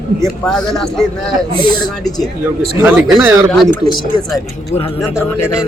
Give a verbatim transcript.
हे पागल असले ना गांडीचे नंतर म्हणले नाही